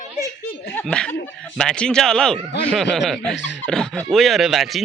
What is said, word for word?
भाँचिन्छ होला हौ उयोहरू भाँचिन्छ